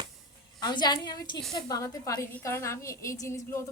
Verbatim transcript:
আমি জানি আমি ঠিকঠাক বানাতে পারিনি, কারণ আমি এই জিনিসগুলো অত